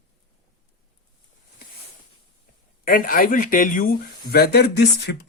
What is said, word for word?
And I will tell you whether this fifty